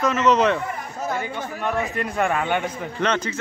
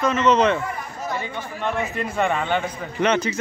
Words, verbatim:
अनुभव भयो? धेरै कस्तो नर्भस थिएँ नि सर, हाल्ला जस्तो। ल ठिक छ।